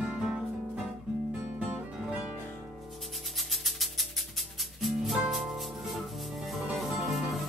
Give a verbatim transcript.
(no speech)